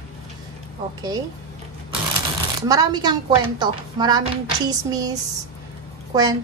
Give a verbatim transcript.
Okay? So, marami kang kwento. Maraming chismis, kwento.